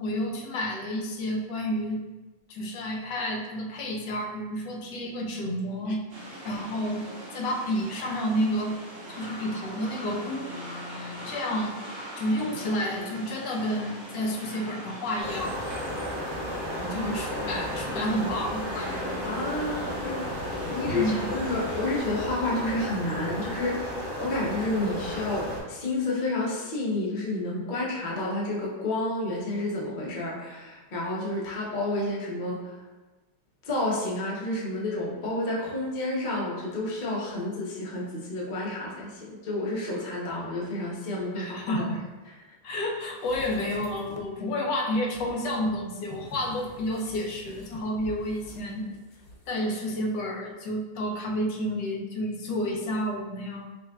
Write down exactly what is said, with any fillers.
我又去买了一些关于就是 iPad 它的配件儿，比如说贴一个纸膜，然后再把笔上上那个就是笔头的那个箍，这样就用起来就真的跟在速写本上画一样，这个触感触感很棒。我一直觉得，我一直觉得画画就是很难，就是我感觉就是你需要心思非常细腻，就是你能观察到它这个光原先是怎么回事儿，然后就是它包括一些什么造型啊，就是什么那种，包括在空间上，我觉得都需要很仔细、很仔细的观察才行。就我是手残党，我就非常羡慕会画画的人。我也没有啊，我不会画那些抽象的东西，我画的都比较写实。就好比我以前带着速写本儿就到咖啡厅里就一坐一下午那样。